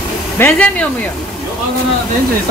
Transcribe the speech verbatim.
Benzemiyor muyum? Yok, bana benziyor.